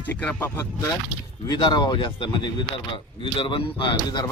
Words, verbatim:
चिक्रप्पा फक्त विदर्भावर जास्त म्हणजे विदर्भ विदर्भ विदर्भ